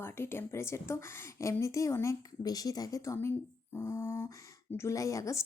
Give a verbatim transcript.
Guwahati temperature তো এমনিতেই অনেক বেশি থাকে, তো আমি জুলাই আগস্ট